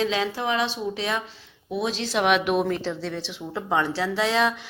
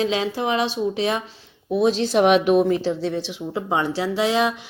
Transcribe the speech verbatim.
Length ਵਾਲਾ suit ਆ ਉਹ ਜੀ ਸਵਾ ਦੋ ਮੀਟਰ ਦੇ ਵਿੱਚ ਸੂਟ ਬਣ ਜਾਂਦਾ ਆ।